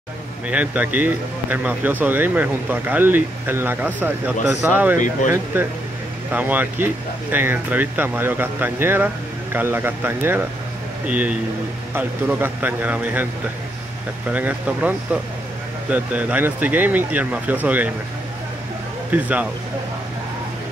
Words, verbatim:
Mi gente, aquí el Mafioso Gamer junto a Carly en la casa. Ya ustedes saben, mi gente, estamos aquí en entrevista a Mario Castañera, Carla Castañera y Arturo Castañera, mi gente. Esperen esto pronto desde Dynasty Gaming y el Mafioso Gamer. Peace out.